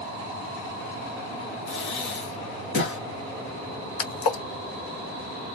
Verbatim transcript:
(no speech)